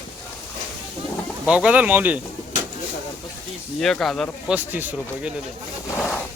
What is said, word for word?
भाव का झाला माऊली? एक हजार पस्तीस रुपये गेलेले.